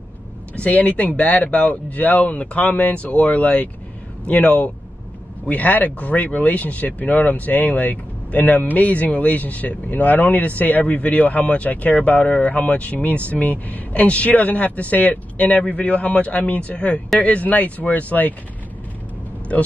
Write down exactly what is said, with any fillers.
say anything bad about Gel in the comments, or like, you know, we had a great relationship, you know what I'm saying? Like, an amazing relationship, you know. I don't need to say every video how much I care about her or how much she means to me, and she doesn't have to say it in every video how much I mean to her. There is nights where it's like,